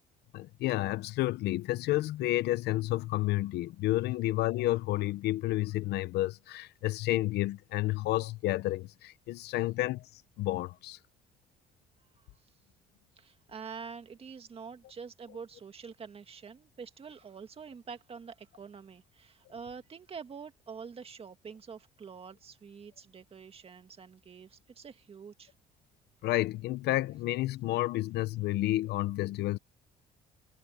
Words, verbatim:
Yeah, absolutely. Festivals create a sense of community. During Diwali or Holi, people visit neighbors, exchange gifts, and host gatherings. It strengthens bonds. And it is not just about social connection. Festival also impact on the economy. Uh, think about all the shoppings of clothes, sweets, decorations, and gifts. It's a huge. Right. In fact, many small businesses rely on festivals